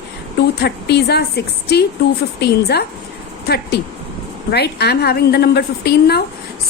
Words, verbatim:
two thirties are sixty, two fifteens are thirty, right? I'm having the number fifteen now.